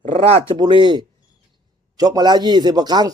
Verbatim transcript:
ราชบุรีชกมาแล้วยี่สิบกว่าครั้ง